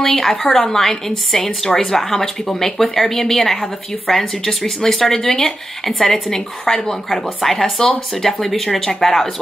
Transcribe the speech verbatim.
I've heard online insane stories about how much people make with Airbnb, and I have a few friends who just recently started doing it and said it's an incredible, incredible side hustle. So definitely be sure to check that out as well.